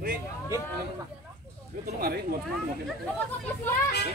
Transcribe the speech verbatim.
Gue, gue, gue tolong hari buat teman-teman.